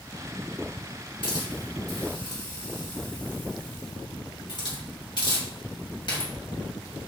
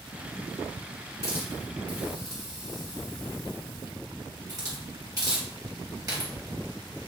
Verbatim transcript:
(no speech)